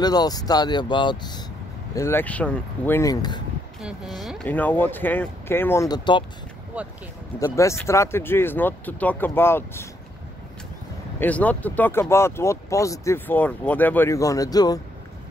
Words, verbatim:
Little study about election winning. Mm-hmm. You know what came came on the top? What came on the, the top? Best strategy is not to talk about is not to talk about what positive or whatever you're gonna do,